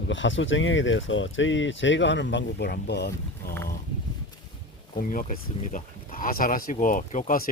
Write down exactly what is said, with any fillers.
그 하수 정형에 대해서 저희 제가 하는 방법을 한번 어, 공유하겠습니다. 다 잘 하시고 교과서에